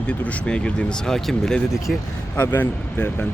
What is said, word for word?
Bir duruşmaya girdiğimiz hakim bile dedi ki ha ben ben